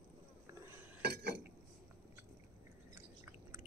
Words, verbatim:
(no speech)